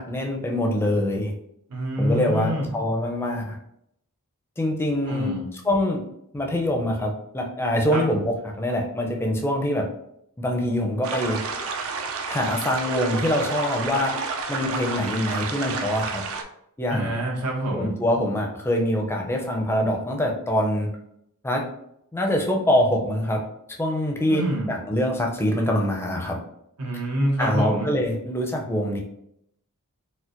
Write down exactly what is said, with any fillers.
แน่นไปหมดเลย อืผมก็เลยแบบว่าท้อม มาก ๆ จริง อืๆ ชม ่วงมัธยมอะครับ หลัก อ่า ช่วงทครัี่ผมบ อกหักเนี่ยแหละ มันจะเป็นช่วงที่แบบบางทีผมก็ไปหาฟังวงที่เราชอบว่ามันมีเพลงไหนอีกไหมที่มันเพราะอะครับ อยอ่า างครับผม ส่วนตัวผมอะเคยมีโอกาสได้ฟัง Paradox ตั้งแต่ตอนสัก น่าจะช่วง ป. หก มั้งครับ ช่วงที่อืม หนังเรื่อง Suckseed มันกำลังมาอะครับ อืม คอ่ราับผเราก็ม เลยรู้จักวงนี้